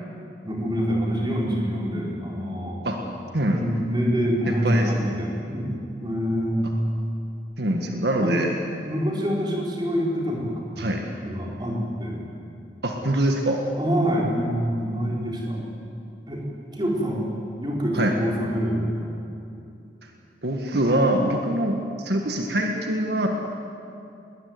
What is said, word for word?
あ、ごめんなさい。私よんじゅうよんで、あの、あ、そうなんです。年齢年同じ配ですね。ぐらいみたいなんですね。へえ。そうなんですよ。なのあ、で、昔私の知り合いやってたのはい。があるので、あ、本当ですか？はい、あの、意外でした。え、清子さんはよくはい。運動されるんですか？僕は、僕も、それこそ最近は、